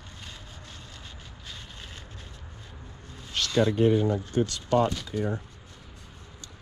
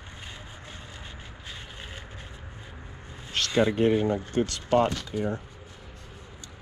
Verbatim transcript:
Just got to get it in a good spot here.